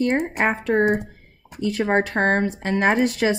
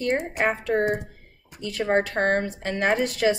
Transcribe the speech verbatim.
here after each of our terms, and that is just